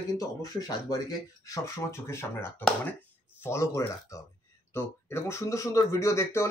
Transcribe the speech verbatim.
কিন্তু অবশ্যই সাজবাড়িকে সবসময় চোখের সামনে রাখতে হবে, মানে ফলো করে রাখতে হবে। তো এরকম সুন্দর সুন্দর ভিডিও দেখতে হলে